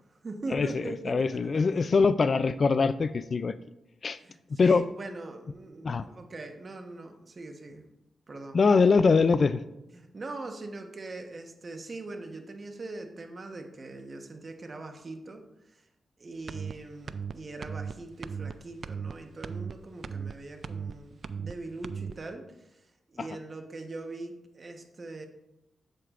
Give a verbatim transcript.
A veces, a veces. Es, es solo para recordarte que sigo aquí. Sí, Pero, bueno, ajá. mm, ok, no, no, no, sigue, sigue, perdón. No, adelante, adelante. No, sino que, este, sí, bueno, yo tenía ese tema de que yo sentía que era bajito y, y era bajito y flaquito, ¿no? Y todo el mundo como que me veía como un debilucho y tal. Y Ajá. en lo que yo vi, este,